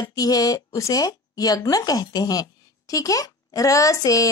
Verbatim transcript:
लगती है उसे यज्ञ कहते हैं। ठीक है। र से